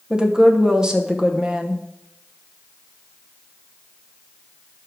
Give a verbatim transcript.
"With a good will," said the good man.